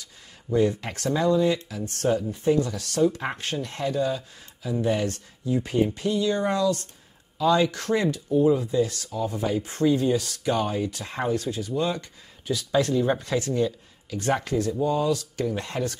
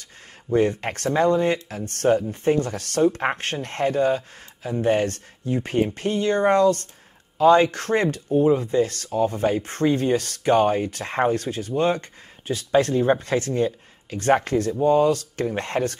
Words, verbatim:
with X M L in it and certain things like a SOAP action header, and there's U P and P U R Ls. I cribbed all of this off of a previous guide to how these switches work, just basically replicating it exactly as it was, getting the headers